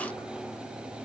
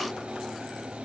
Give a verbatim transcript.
(no speech)